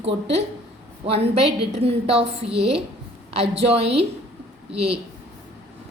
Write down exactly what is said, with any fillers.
go to one by determinant of A adjoin A.